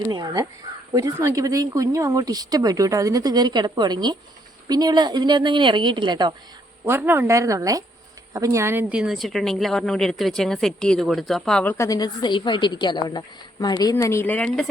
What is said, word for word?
ാണ് ഒരു ദിവസം നോക്കിയപ്പോഴത്തേക്കും കുഞ്ഞും അങ്ങോട്ട് ഇഷ്ടപ്പെട്ടു കേട്ടോ. അതിനകത്ത് കയറി കിടപ്പ് തുടങ്ങി. പിന്നെ ഇവിടെ ഇതിൻ്റെ അകത്ത് അങ്ങനെ ഇറങ്ങിയിട്ടില്ല കേട്ടോ. ഒരെണ്ണം ഉണ്ടായിരുന്നുള്ളേ. അപ്പം ഞാൻ എന്ത് ചെയ്യുന്നു വെച്ചിട്ടുണ്ടെങ്കിൽ ഒരെണ്ണം കൂടി എടുത്ത് വെച്ച് അങ്ങ് സെറ്റ് ചെയ്ത് കൊടുത്തു. അപ്പോൾ അവൾക്ക് അതിൻ്റെ അകത്ത് സേഫായിട്ടിരിക്കാമല്ലോ. ഉണ്ട് മഴയും നനയില്ല. രണ്ട്